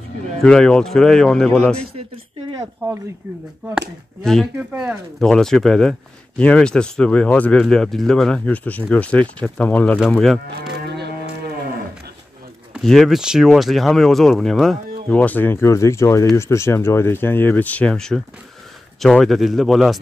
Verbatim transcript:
Yurak olti kurak, yonida bolasi. besh litr sut beryapti hozirgi kunda. To'g'ri. Yana ko'payadi. Duolasi ko'payadi. yigirma besh ta suti bu hozir berilyapti deydi mana. Yurishtirishni ko'rsak, katta mollardan bu ham. Yeb ichishi yuvoshligi hamma yo'q zo'r buni ham, ha? Yuvoshlarini ko'rdik, joyida yurishtirishi ham joyida ekan, yeb ichishi ham shu joyida deydi bolasi.